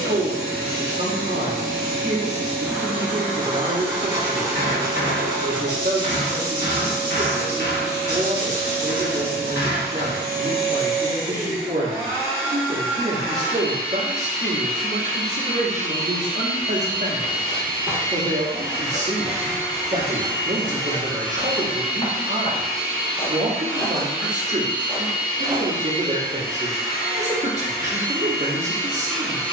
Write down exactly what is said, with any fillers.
Oh, sometimes kids simply didn't know what to do. They just felt that it needed to be a day or they wanted to have fun replaying the game beforehand. People began to slow back school to much consideration of these unpleasant memories, for they are often seen, that is, noted whenever their child with weak eyes walking along the street and holds over their faces as a protection from the rays of the sun.